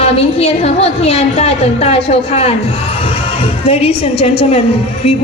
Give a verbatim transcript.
明天和后天在等待收看。Ladies and gentlemen, we